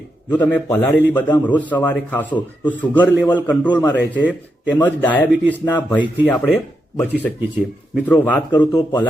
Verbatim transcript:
જો તમે પલાળેલી બદામ રોજ સવારે ખાશો તો સુગર લેવલ કંટ્રોલમાં રહે છે, તેમજ ડાયાબિટીસના ભયથી આપણે બચી શકીએ છીએ. મિત્રો, વાત કરું તો પલા